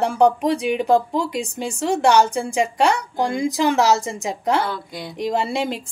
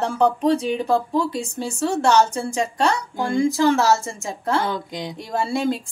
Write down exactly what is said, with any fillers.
బాదం పప్పు, జీడిపప్పు, కిస్మిస్, దాల్చిన చెక్క, కొంచెం దాల్చిన చెక్క, ఇవన్నీ మిక్స్